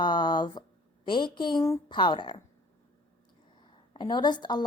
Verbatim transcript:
of baking powder. I noticed a